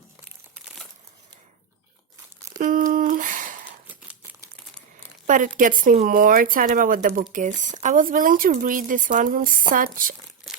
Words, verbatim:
Mm. But it gets me more excited about what the book is. I was willing to read this one from such